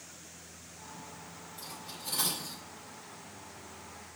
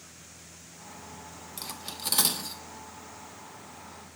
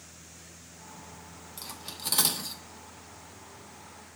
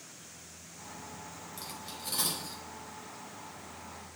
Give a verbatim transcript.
(no speech)